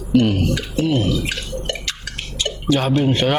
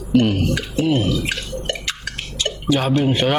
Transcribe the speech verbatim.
Mm. Mm. Grabe yung sarap.